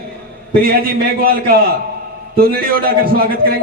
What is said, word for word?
प्रिया जी मेघवाल का तो नड़ी उड़ाकर स्वागत करेंगे।